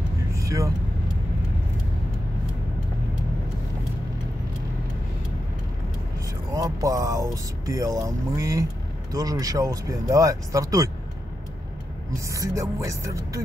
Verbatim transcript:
И все. Все. Опа, успела. Мы тоже еще успеем. Давай, стартуй. Не ссы, давай, стартуй.